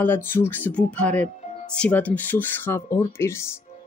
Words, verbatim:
ალად ზურგს ვუფარებ, ცივად მსუსხავ ორ პირს.